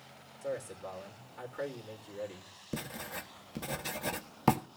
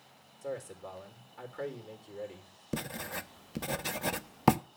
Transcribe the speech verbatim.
Sorry, said Balin. I pray you make you ready.